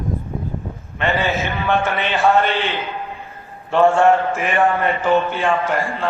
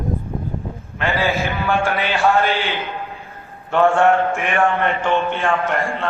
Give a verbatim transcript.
मैंने हिम्मत नहीं हारी, दो हज़ार तेरह में टोपियां पहनना